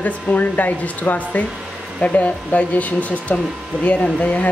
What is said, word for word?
Spoon digest वास्ते digestion system वधिया रहिंदा है।